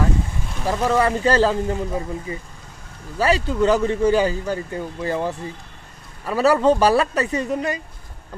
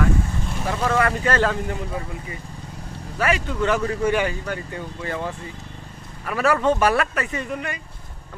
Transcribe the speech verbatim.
তারপরে আমি চাইলাম ইন্দ্রমল বরবনকে যাই একটু ঘোরাঘুরি করে আসি বাড়িতে বইয়াও আছি আর মানে অল্প ভাল লাগতাইছে এই জন্যই